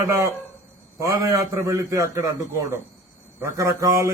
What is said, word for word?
పాదయాత్ర వెళితే అక్కడ అడ్డుకోవడం, రకరకాల